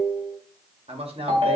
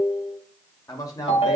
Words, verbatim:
I must now